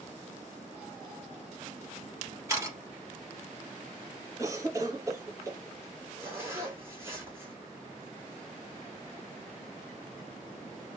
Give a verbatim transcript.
(no speech)